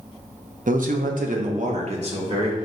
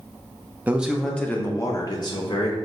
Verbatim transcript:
Those who hunted in the water did so very